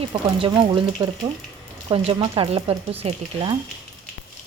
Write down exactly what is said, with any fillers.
இப்போ கொஞ்சமாக உளுந்து பருப்பு, கொஞ்சமாக கடலைப்பருப்பு சேர்த்திக்கலாம்.